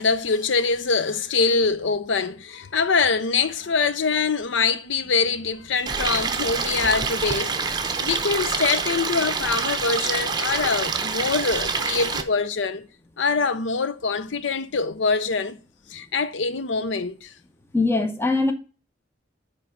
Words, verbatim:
the future is uh, still open. Our next version might be very different from who we are today. We can step into a calmer version, or a more creative version, or a more confident version at any moment. Yes, and